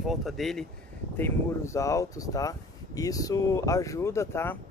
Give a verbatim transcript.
volta dele tem muros altos, tá? Isso ajuda, tá,